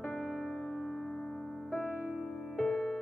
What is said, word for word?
(no speech)